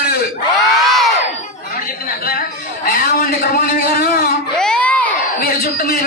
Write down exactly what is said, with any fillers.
ఏమండి ప్రమాణం గారు మీరు చుట్టూ